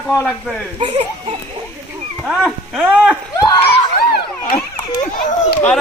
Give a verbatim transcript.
पाहावं लागतंय.